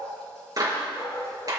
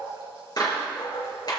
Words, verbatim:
(no speech)